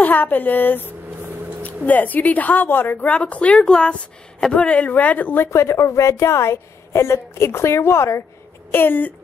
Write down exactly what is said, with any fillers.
What happened is this. You need hot water. Grab a clear glass and put it in red liquid or red dye and in clear water. In